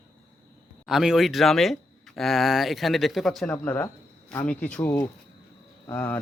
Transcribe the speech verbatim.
আমি ওই ড্রামে এখানে দেখতে পাচ্ছেন আপনারা আমি কিছু